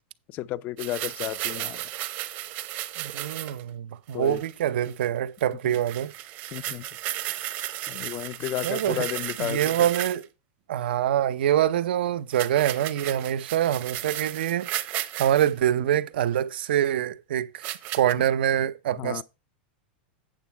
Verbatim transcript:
ऐसे टपरी पे जाकर चाय पीना है। हम्म, वो वही। भी क्या देते हैं यार टपरी वाले। वहीं पे जाकर यार पूरा दिन बिता ये देते थे। वाले, हाँ ये वाले जो जगह है ना, ये हमेशा हमेशा के लिए हमारे दिल में एक अलग से एक कॉर्नर में अपना हाँ